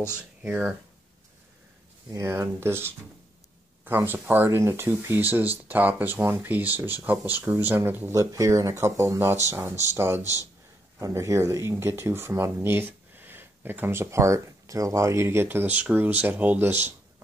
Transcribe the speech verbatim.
here, and this comes apart into two pieces. The top is one piece. There's a couple screws under the lip here and a couple nuts on studs under here that you can get to from underneath. It comes apart to allow you to get to the screws that hold this